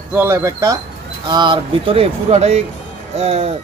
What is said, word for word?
প্রলেপ একটা, আর ভিতরে পুরাটাই